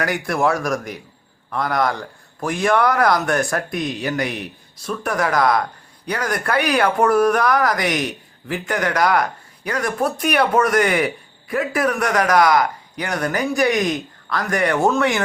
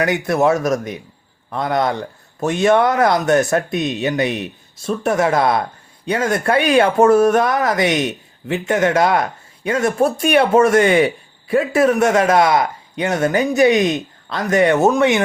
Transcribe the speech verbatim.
நினைத்து வாழ்ந்திருந்தேன். ஆனால் பொய்யான அந்த சட்டி என்னை சுட்டதடா. எனது கை அப்பொழுதுதான் அதை விட்டதடா. எனது புத்தி அப்பொழுது கெட்டிருந்ததடா. எனது நெஞ்சை அந்த உண்மையின்